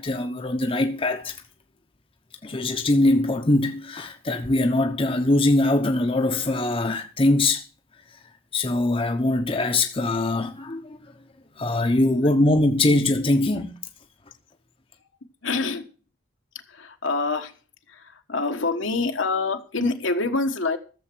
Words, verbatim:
uh, we're on the right path. So it's extremely important that we are not uh, losing out on a lot of uh, things. So I wanted to ask uh, uh, you, what moment changed your thinking? Uh, uh, for me, uh, in everyone's life,